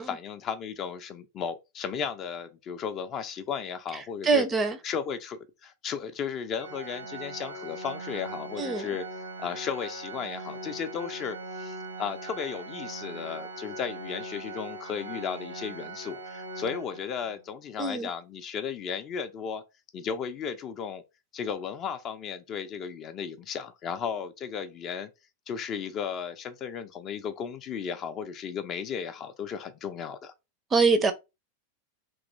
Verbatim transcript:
反映他们一种什么某什么样的，比如说文化习惯也好，或者是对对。社会处处就是人和人之间相处的方式也好，或者嗯。是啊、社会习惯也好，这些都是啊、特别有意思的，就是在语言学习中可以遇到的一些元素。所以我觉得总体上来嗯。讲，你学的语言越多，你就会越注重这个文化方面对这个语言的影响，然后这个语言就是一个身份认同的一个工具也好，或者是一个媒介也好，都是很重要的。可以的。